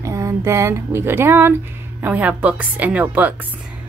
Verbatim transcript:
And then we go down and we have books and notebooks.